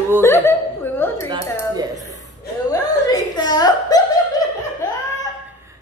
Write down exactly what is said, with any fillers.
We will drink them. We will drink That's, them. Yes. We will drink them.